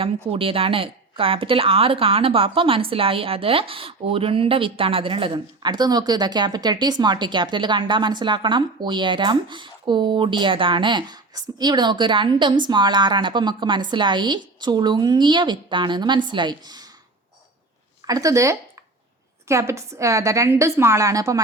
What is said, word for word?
കൂടിയതാണ്. ക്യാപിറ്റൽ ആറ് കാണുമ്പോൾ അപ്പം മനസ്സിലായി അത് ഉരുണ്ട വിത്താണ് അതിനുള്ളത്. അടുത്ത് നോക്ക്, ഇതാ capital T small T. Capital കണ്ടാൽ മനസ്സിലാക്കണം ഉയരം കൂടിയതാണ്. ഇവിടെ നോക്ക്, രണ്ടും സ്മോൾ ആറാണ്. അപ്പം നമുക്ക് മനസ്സിലായി ചുളുങ്ങിയ വിത്താണ് എന്ന് മനസ്സിലായി. അടുത്തത് ക്യാപിറ്റൽ രണ്ട് സ്മോളാണ്. അപ്പം